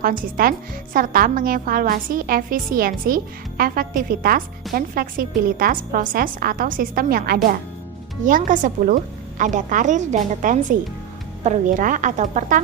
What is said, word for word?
konsisten, serta mengevaluasi efisiensi, efektivitas, dan fleksibilitas proses atau sistem yang ada. Yang kesepuluh, ada karir dan retensi. Perwira atau pertamina